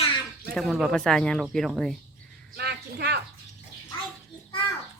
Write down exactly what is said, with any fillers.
จักมันบอกภาษาอย่างดอกพี่น้องเอ้ยมากินข้าว